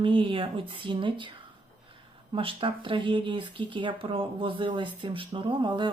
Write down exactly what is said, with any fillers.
Мія оцінить масштаб трагедії, скільки я провозилась з цим шнуром, але